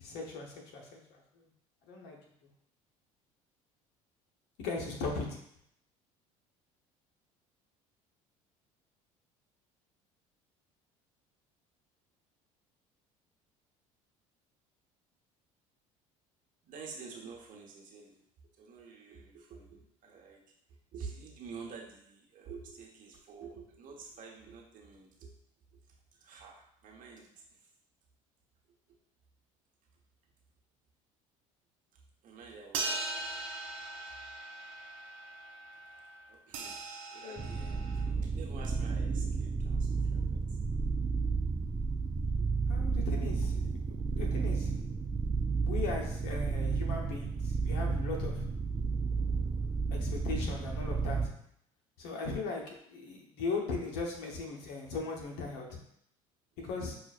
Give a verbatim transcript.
Sexual, sexual, sexual. I don't like it. You guys should stop it. That incident was not funny, sincerely. It was not really, really funny. And like, she hit me under the um, staircase for not five minutes, not ten minutes. Ha! My mind. My mind, I was. They even asked me how I escaped and stuff like that. Um, the thing is, the thing is, we as uh, human beings, we have a lot of expectations and all of that. So I feel like i- the whole thing is just messing with uh, someone's mental health because